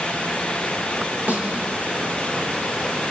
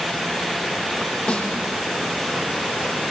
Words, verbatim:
(no speech)